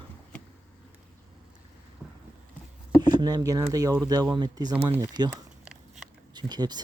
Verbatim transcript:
Şunu hem genelde yavru devam ettiği zaman yapıyor. Çünkü hepsi